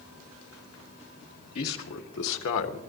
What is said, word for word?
Eastward, the sky